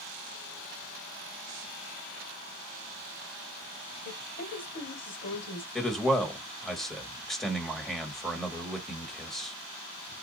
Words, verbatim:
It is well, I said, extending my hand for another licking kiss.